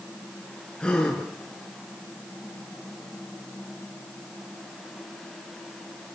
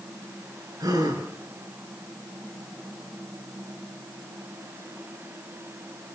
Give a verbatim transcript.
(no speech)